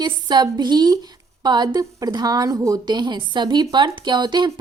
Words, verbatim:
कि सभी पद प्रधान होते हैं। सभी पद क्या होते हैं?